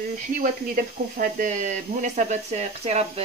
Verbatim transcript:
الحليوات اللي درت لكم في هذا بمناسبه اقتراب